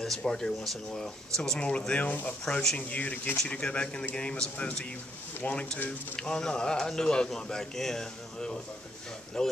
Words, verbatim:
spark every once in a while. So it was more with them approaching you to get you to go back in the game as opposed to you wanting to? Oh, no, I, I knew I was going back in. It was, no